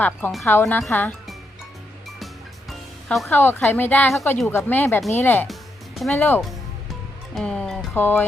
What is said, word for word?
ปรับของเขานะคะเขาเข้ากับใครไม่ได้เขาก็อยู่กับแม่แบบนี้แหละใช่ไหมลูกเออคอย